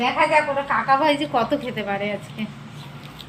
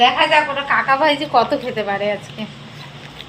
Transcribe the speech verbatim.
দেখা যাক ওটা কাকা ভাই যে কত খেতে পারে আজকে।